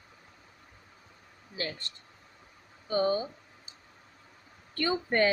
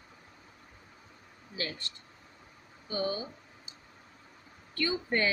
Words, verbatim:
Next, a tube where